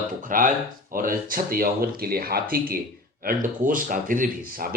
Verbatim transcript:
पुखराज और अच्छत यौवन के लिए हाथी के अंडकोश का वीर्य भी साबित